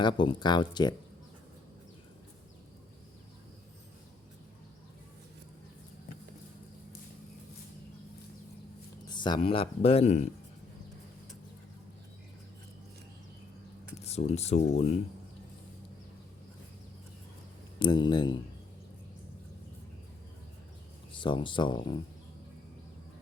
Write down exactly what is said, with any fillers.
ครับผมเก้าเจ็ดสำหรับเบิ้ลศูนย์ศูนย์หนึ่งหนึ่งสองสอง